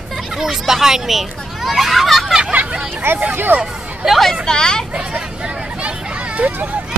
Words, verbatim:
Who's behind me? It's Jules. No, it's not.